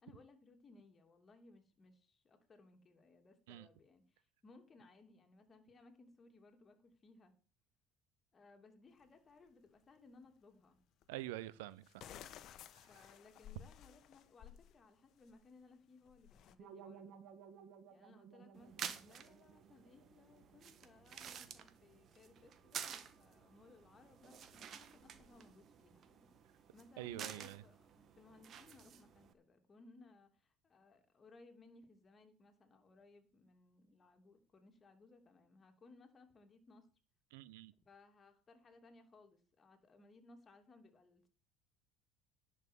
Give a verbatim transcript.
انا بقول لك روتينيه والله، مش مش اكتر من كده، يا ده امم. السبب يعني. ممكن عادي يعني، مثلا في اماكن سوري برضو باكل فيها. آه بس دي حاجات عارف بتبقى سهل ان انا اطلبها. ايوه ايوه فاهمك فاهم. فلكن ده هروح مط... وعلى فكره على حسب المكان اللي انا فيه هو اللي بيحدد لي برضو. يعني انا قلت لك مثلا لا لا لا مثلا ايه، لو كنت قاعده مثلا في كايرو فيستيفال في مول العرب مثلا، في اماكن اصلا هو موجود فيها. مثلا ايوه ايوه ايوه. في في المهندسين هروح مكان كذا، يكون آه، آه، قريب مني في الزمالك مثلا، او قريب من العجوز، كورنيش العجوزة، تمام. هكون مثلا في مدينة نصر، امم. فهختار حاجة تانية خالص. عت- مدينة نصر عادة بيبقى